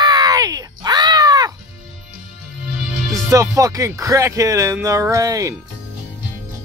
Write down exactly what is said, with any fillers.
Ah! Just a fucking crackhead in the rain.